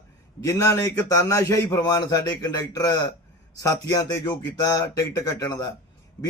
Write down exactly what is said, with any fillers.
ਜਿਨ੍ਹਾਂ ਨੇ ਇੱਕ ਤਾਨਾਸ਼ਾਹੀ ਫਰਮਾਨ ਸਾਡੇ ਕੰਡਕਟਰ ਸਾਥੀਆਂ ਤੇ ਜੋ ਕੀਤਾ ਟਿਕਟ ਕੱਟਣ ਦਾ।